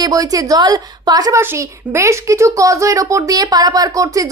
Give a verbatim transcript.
বইছে জল, পাশাপাশি বেশ কিছু কজওয়ের ওপর দিয়ে পারাপার করছে